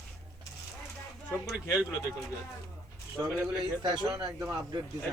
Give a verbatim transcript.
সবগুলো খেয়াল করে দেখুন সবগুলো ফ্যাশন একদম আপডেট ডিজাইন